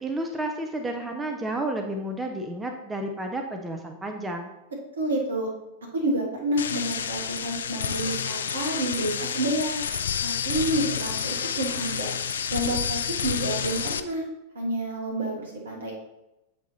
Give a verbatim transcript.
Ilustrasi sederhana jauh lebih mudah diingat daripada penjelasan panjang. Betul itu. Aku juga pernah dengar tentang pemandu wisata di desa sebelah. Tapi di tempatku itu belum ada. Lomba kreatif juga belum pernah. Hanya lomba bersih pantai.